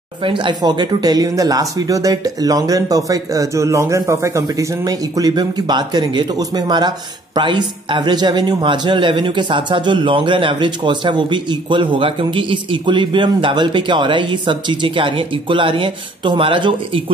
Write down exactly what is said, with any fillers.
Friends, I forget to tell you in the last video that long run perfect जो long run perfect competition में equilibrium की बात करेंगे तो उसमें हमारा price, average revenue, marginal revenue के साथ साथ जो लॉन्ग रन एवरेज कॉस्ट है वो भी इक्वल होगा, क्योंकि इस इक्विलिब्रियम लेवल पे क्या हो रहा है, ये सब चीजें क्या आ रही है, इक्वल आ रही है। तो हमारा जो